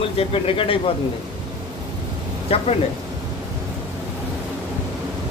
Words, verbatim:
చెప్పండి, రికార్డ్ అయిపోతుంది. చెప్పండి.